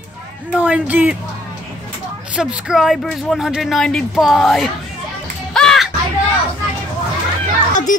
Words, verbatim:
ninety subscribers, one hundred ninety. Bye. Ah!